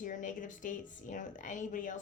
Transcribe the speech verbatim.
your negative states, you know, anybody else